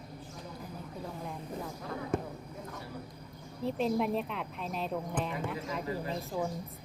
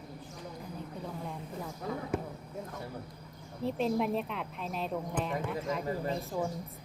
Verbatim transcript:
อันนี้คือโรงแรมที่เราพักอยู่นี่เป็นบรรยากาศภายในโรงแรมนะคะอยู่ในโซน